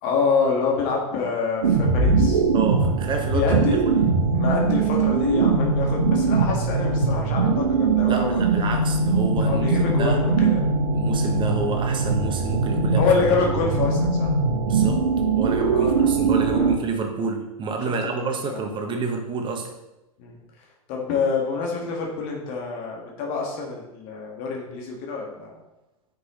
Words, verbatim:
اه اللي هو بيلعب آه، في باريس. اه خايف الواد ده بيأدي ياخد. مأدي الفترة دي عمال بياخد، بس لا حاسس يعني بصراحة مش عامل ضجة جامدة أوي لا لا برضه. بالعكس، ده هو هو اللي يجيب الموسم الجوان ده وكده. الموسم ده هو احسن موسم ممكن يكون لعب هو اللي فيه. جاب الجون في أرسنال صح؟ بالظبط، هو اللي جاب الجون في ارسنال، هو اللي جاب الجون في ليفربول، هم قبل ما يلعبوا ارسنال كانوا مخرجين ليفربول اصلا. مم. طب آه، بمناسبة ليفربول، أنت متابع أصلا الدوري الإنجليزي وكده ولا؟